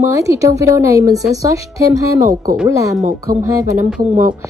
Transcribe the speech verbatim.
Mới thì trong video này mình sẽ swatch thêm hai màu cũ là một không hai và năm không một.